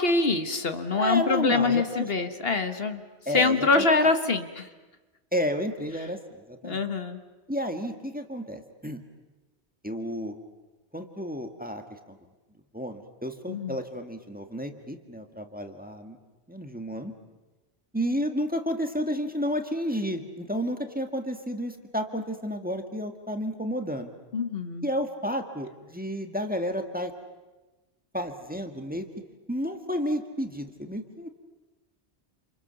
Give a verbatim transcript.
Que isso, não é um É problema normal, já foi receber isso é, já você é, já entrou, foi já era assim. É, eu entrei já era assim, exatamente. Aham. E aí, que que acontece? Eu quanto à questão do do bônus, eu sou Uhum. relativamente novo na equipe, né, eu trabalho lá há menos de um ano, e nunca aconteceu da gente não atingir, então nunca tinha acontecido isso que tá acontecendo agora, que é o que tá me incomodando. Que Uhum. é o fato de da galera tá fazendo meio que não foi meio que pedido, foi meio que